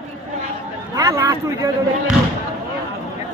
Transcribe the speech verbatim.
last week